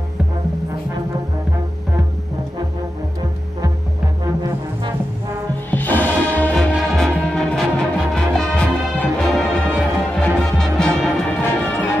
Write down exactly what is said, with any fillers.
(no speech)